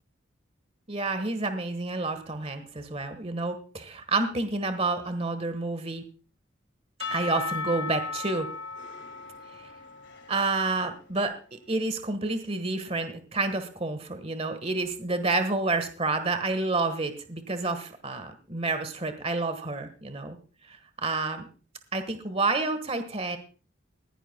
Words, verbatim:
Yeah, he's amazing. I love Tom Hanks as well. You know, I'm thinking about another movie I often go back to, uh, but it is completely different kind of comfort. You know, it is The Devil Wears Prada. I love it because of uh, Meryl Streep. I love her. You know, um, I think while Titanic